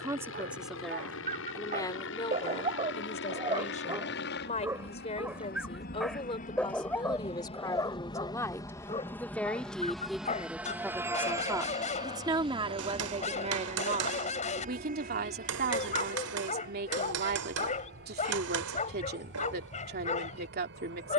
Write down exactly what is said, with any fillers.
consequences of their act, and a man like Milburn, in his desperation, might, in his very frenzy, overlook the possibility of his crime coming to light through the very deed he had committed to cover himself up. It's no matter whether they get married or not. We can devise a thousand honest ways of making a livelihood. Just a few words of pigeon that Chinamen pick up through mixing